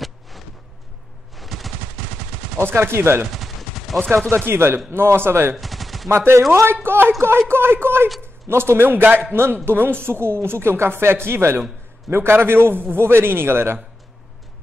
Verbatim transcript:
Olha os caras aqui, velho. Olha os caras tudo aqui, velho. Nossa, velho. Matei. Oi, corre, corre, corre, corre. Nossa, tomei um gás. Mano, tomei um suco, um suco, um café aqui, velho. Meu cara virou Wolverine, galera.